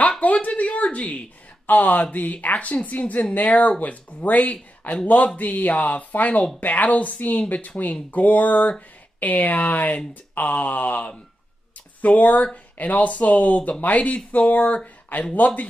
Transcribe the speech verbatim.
not going to the orgy. Uh, the action scenes in there was great. I love the uh, final battle scene between Gorr and um, Thor, and also the Mighty Thor. I love the